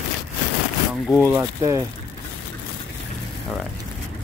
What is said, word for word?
Angola te. All right.